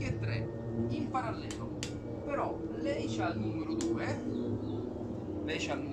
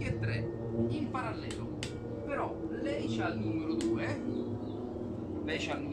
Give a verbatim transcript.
e tre in parallelo, però lei c'ha il numero due, lei c'ha il